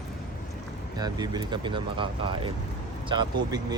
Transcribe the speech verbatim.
Yan, bibili kami ng makakain. Tsaka tubig ni